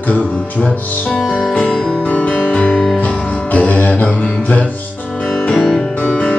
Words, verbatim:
go dress and a denim vest.